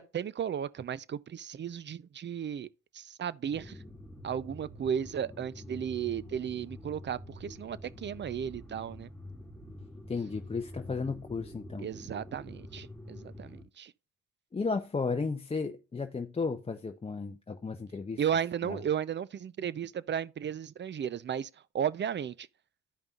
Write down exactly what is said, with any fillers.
até me coloca, mas que eu preciso de, de saber alguma coisa antes dele, dele me colocar, porque senão até queima ele e tal, né? Entendi, por isso você tá fazendo curso, então. Exatamente, exatamente. E lá fora, hein? Você já tentou fazer alguma, algumas entrevistas? Eu ainda não, eu ainda não fiz entrevista para empresas estrangeiras, mas, obviamente,